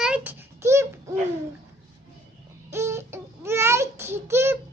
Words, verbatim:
Light tip. Light tip.